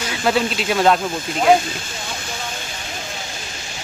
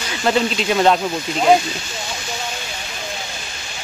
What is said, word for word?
मैं तो उनकी टीचर मजाक में बोलती थी।